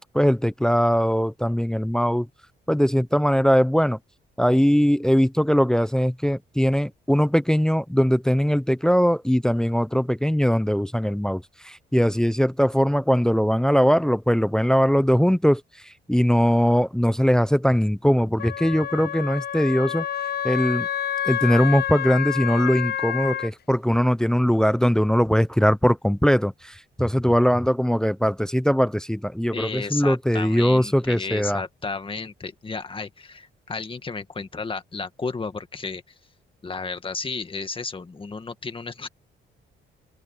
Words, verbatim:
pues el teclado, también el mouse, pues de cierta manera es bueno. Ahí he visto que lo que hacen es que tiene uno pequeño donde tienen el teclado y también otro pequeño donde usan el mouse. Y así de cierta forma cuando lo van a lavar, lo, pues lo pueden lavar los dos juntos y no, no se les hace tan incómodo, porque es que yo creo que no es tedioso el, el tener un mousepad grande, sino lo incómodo que es porque uno no tiene un lugar donde uno lo puede estirar por completo. Entonces tú vas lavando como que partecita a partecita. Y yo creo que eso es lo tedioso que Exactamente, se da. exactamente. Ya hay alguien que me encuentra la, la curva porque la verdad sí, es eso. Uno no tiene un espacio